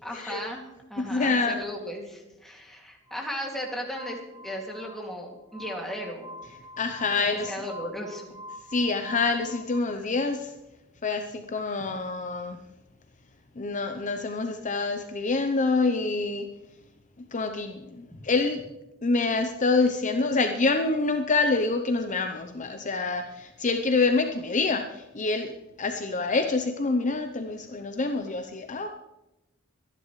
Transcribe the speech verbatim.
Ajá, O ajá, sea, hacerlo pues, ajá, o sea, tratan de, de hacerlo como llevadero, que ajá, en no sea los, doloroso. sí, ajá, los últimos días fue así como no, nos hemos estado escribiendo y como que él me ha estado diciendo, o sea, yo nunca le digo que nos veamos, ¿va? O sea, si él quiere verme, que me diga. Y él así lo ha hecho, así como, mira, tal vez hoy nos vemos. Yo así, ah,